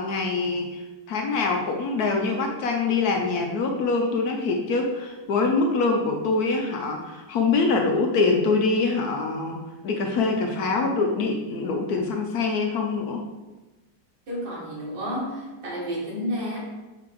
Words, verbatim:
Ngày tháng nào cũng đều như bắt chanh đi làm nhà nước, lương tôi nói thiệt chứ với mức lương của tôi họ không biết là đủ tiền tôi đi họ đi cà phê cà pháo, được đi đủ tiền xăng xe không nữa. Chứ còn gì nữa. Tại vì tính ra